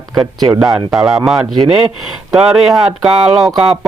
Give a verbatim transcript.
kecil. Dan tak lama di sini terlihat kalau kapal